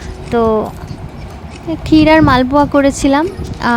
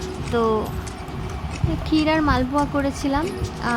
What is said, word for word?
তো ক্ষীর আর মালপোয়া করেছিলাম।